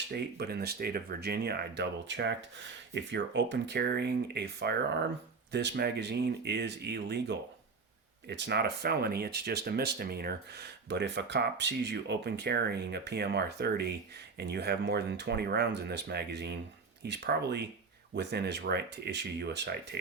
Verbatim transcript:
state, but in the state of Virginia, I double checked. If you're open carrying a firearm, this magazine is illegal. It's not a felony, it's just a misdemeanor. But if a cop sees you open carrying a P M R thirty and you have more than twenty rounds in this magazine, he's probably within his right to issue you a citation.